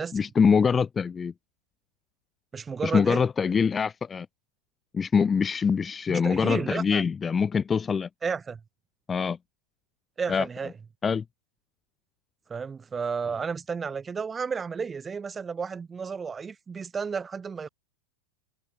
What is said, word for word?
بس مش مجرد تأجيل مش مش مجرد ايه؟ مجرد تأجيل إعفاء مش م... مش مش مش مجرد تأجيل، لا، تأجيل، ده ممكن توصل ل اعفى اه اعفى إعفاء نهائي. حلو. فاهم؟ فانا مستني على كده وهعمل عمليه، زي مثلا لما واحد نظره ضعيف بيستنى لحد ما